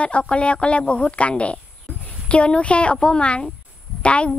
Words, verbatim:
অকলে অকলে বহুত কান্দে কিয়নো সেই অপমান তাইক